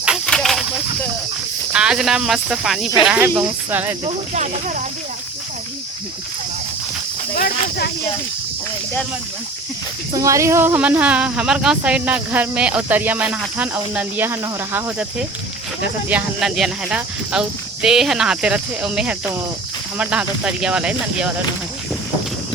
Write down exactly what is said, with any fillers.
मस्त आज ना मस्त पानी भरा है बहुत सारा, बहुत ज्यादा भरा दिया संगवारी हो। हमन हा हमार गांव साइड ना घर में अवतरिया में नहाथन और नदिया ह नहरहा हो जाथे, सतिया नदिया नहला और ते ह नहाते रहथे और मैं तो हमार नहा तो तरिया वाला है नदिया वाला नहर।